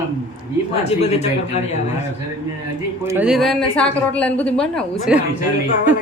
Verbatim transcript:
હજી શાક રોટલા ને બધું બનાવવું છે.